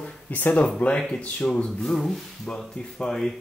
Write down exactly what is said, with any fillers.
instead of black it shows blue, but if I